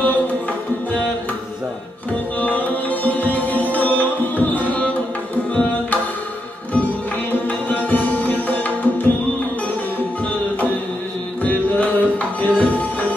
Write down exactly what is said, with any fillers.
(no speech)